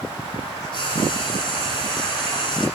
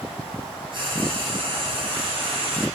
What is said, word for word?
(no speech)